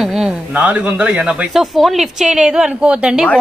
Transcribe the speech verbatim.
నాలుగు వందల ఎనభై. సో ఫోన్ లిఫ్ట్ చేయలేదు అనుకోవద్దండి.